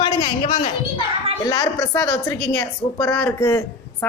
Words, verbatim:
பாடுங்க, இங்கே வாங்க. எல்லாரும் பிரசாதம் வச்சுருக்கீங்க, சூப்பராக இருக்குது.